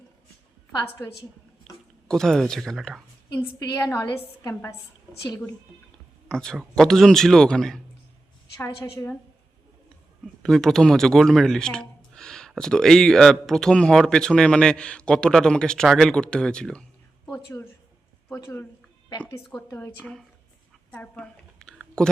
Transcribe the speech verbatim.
First হয়েছি। কোথায় হয়েছে খেলাটা? ইন্সপিরিয়া নলেজ ক্যাম্পাস, শিলিগুড়ি। আচ্ছা, কতজন ছিল ওখানে? সাড়ে ছয়শো জন। তুমি প্রথম হয়েছো, গোল্ড মেডেলিস্ট। আচ্ছা, তো এই প্রথম হওয়ার পেছনে মানে কতটা তোমাকে স্ট্রাগল করতে হয়েছিল? প্রচুর প্রচুর প্র্যাকটিস করতে হয়েছে। তারপর